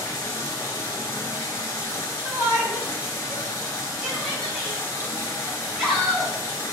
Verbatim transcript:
(no speech)